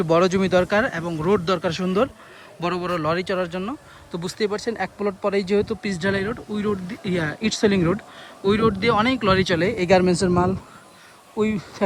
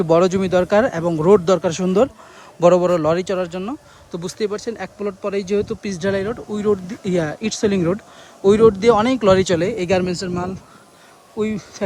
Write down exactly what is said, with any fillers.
বড় জমি দরকার এবং রোড দরকার সুন্দর বড় বড় লরি চলার জন্য। তো বুঝতেই পারছেন এক প্লট পরেই যেহেতু পিচ ঢালাই রোড, ওই রোড ইয়া ইট সেলিং রোড, ওই রোড দিয়ে অনেক লরি চলে এই গার্মেন্টসের মাল ওই